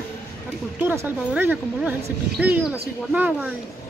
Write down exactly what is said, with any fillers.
la cultura salvadoreña, como lo es el cipitillo, la ciguanaba y